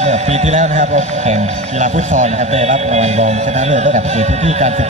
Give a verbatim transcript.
เมื่อปีที่แล้วนะครับเราแข่งกีฬาฟุตซอลนะครับได้รับรางวัลรองชนะเลิศระดับเขตพื้นที่การศึก